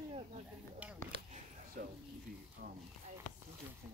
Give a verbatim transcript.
So, the, um,